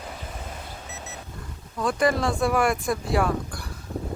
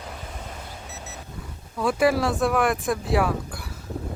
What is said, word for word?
Готель називається Б'янка.